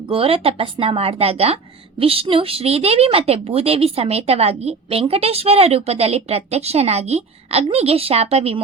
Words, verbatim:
ಘೋರ ತಪಸ್ನ ಮಾಡಿದಾಗ ವಿಷ್ಣು ಶ್ರೀದೇವಿ ಮತ್ತು ಭೂದೇವಿ ಸಮೇತವಾಗಿ ವೆಂಕಟೇಶ್ವರ ರೂಪದಲ್ಲಿ ಪ್ರತ್ಯಕ್ಷನಾಗಿ ಅಗ್ನಿಗೆ ಶಾಪ ವಿಮೋ